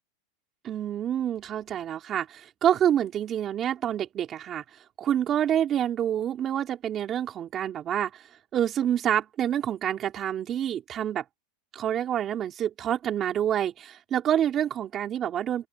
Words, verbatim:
อืมเข้าใจแล้วค่ะก็คือเหมือนจริงๆแล้วเนี่ยตอนเด็กๆอะค่ะคุณก็ได้เรียนรู้ไม่ว่าจะเป็นในเรื่องของการแบบว่าเอ่อซึมซับในเรื่องของการกระทำที่ทำแบบเขาเรียกว่าอะไรนะเหมือนสืบทอดกันมาด้วยแล้วก็ในเรื่องของการที่แบบว่าโดน